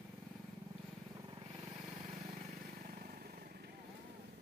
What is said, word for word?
(no speech)